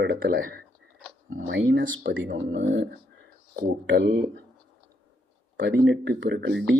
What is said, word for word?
இடத்துல மைனஸ் பதினொன்று கூட்டல் பதினெட்டு பெருக்கல் டி